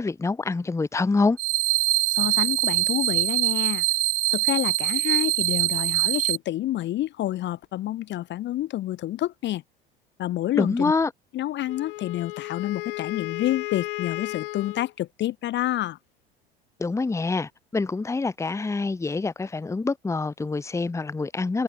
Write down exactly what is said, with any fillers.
việc nấu ăn cho người thân không? So sánh của bạn thú vị đó nha. Thực ra là cả hai thì đều đòi hỏi cái sự tỉ mỉ, hồi hộp và mong chờ phản ứng từ người thưởng thức nè. Và mỗi lần Đúng trình á. nấu ăn á, thì đều tạo nên một cái trải nghiệm riêng biệt nhờ cái sự tương tác trực tiếp đó đó. Đúng á nha, mình cũng thấy là cả hai dễ gặp cái phản ứng bất ngờ từ người xem hoặc là người ăn á.